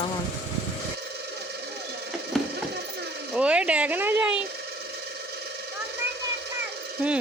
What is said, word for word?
ਹੁਣ ਓਏ ਡੈਗ ਨਾ ਜਾਈ।